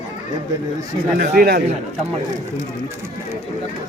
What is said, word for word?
Srinath